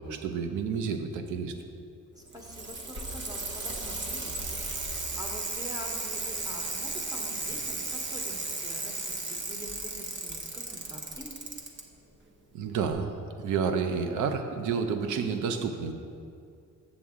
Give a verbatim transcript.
чтобы минимизировать такие риски. Спасибо, что рассказал. А вот реакции и ад могут помочь детям с особенностями российских или способностей концентрации? Да, ви ар и эй ар делают обучение доступнее.